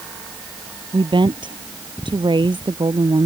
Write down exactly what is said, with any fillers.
We bent to raise the golden one